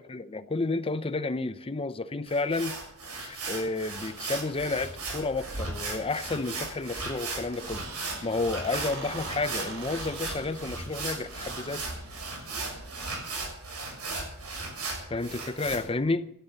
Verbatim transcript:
لو كل اللي انت قلته ده جميل، في موظفين فعلا آه، بيكسبوا زي لعيبه الكوره واكتر واحسن من فتح المشروع والكلام ده كله. ما هو عايز اوضح لك حاجه، الموظف ده شغال في مشروع ناجح في حد ذاته. فهمت الفكره يعني؟ فاهمني؟